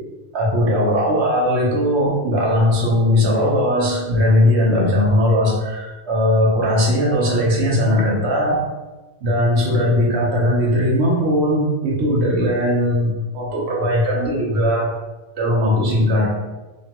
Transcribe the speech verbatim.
aku di awal-awal itu nggak langsung bisa lolos, Gramedia nggak bisa lolos. Uh, kurasi atau seleksinya sangat ketat, dan surat dikatakan diterima pun itu deadline untuk perbaikan itu juga dalam waktu singkat.